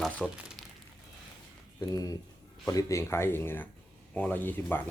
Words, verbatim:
ตลาดสดเป็นผลิตเองขายเองเลยนะห่อละยี่สิบบาท